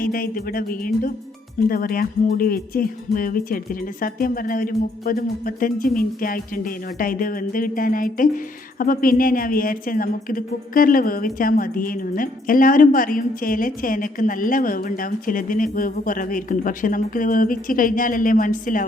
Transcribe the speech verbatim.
ഇതാ ഇതിവിടെ വീണ്ടും എന്താ പറയുക മൂടി വെച്ച് വേവിച്ചെടുത്തിട്ടുണ്ട്. സത്യം പറഞ്ഞാൽ ഒരു മുപ്പത് മുപ്പത്തഞ്ച് മിനിറ്റ് ആയിട്ടുണ്ടേനു കേട്ടോ ഇത് വെന്ത് കിട്ടാനായിട്ട്. അപ്പോൾ പിന്നെ ഞാൻ വിചാരിച്ചത് നമുക്കിത് കുക്കറിൽ വേവിച്ചാൽ മതിയേനു. എല്ലാവരും പറയും ചില ചേനക്ക് നല്ല വേവുണ്ടാവും, ചിലതിന് വേവ് കുറവായിരിക്കും. പക്ഷെ നമുക്കിത് വേവിച്ച് കഴിഞ്ഞാലല്ലേ മനസ്സിലാവും